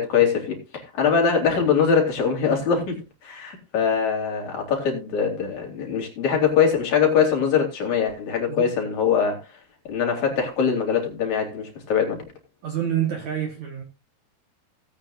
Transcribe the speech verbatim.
كويسة فيه. أنا بقى دا- داخل بالنظرة التشاؤمية أصلا. فأعتقد ده- مش دي حاجة كويسة، مش حاجة كويسة النظرة التشاؤمية، يعني دي حاجة كويسة إن هو إن أنا فاتح كل المجالات قدامي عادي، مش مستبعد مجال. اظن ان انت خايف من